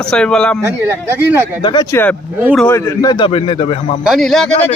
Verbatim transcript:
सही वाला देखी ना देखै छियै बूढ़ हो नहीं दबे नहीं दबे हम